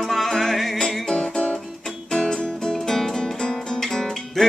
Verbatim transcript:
(no speech)